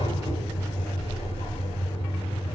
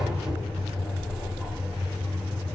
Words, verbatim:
(no speech)